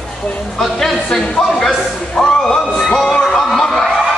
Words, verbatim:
against fungus are once more among us.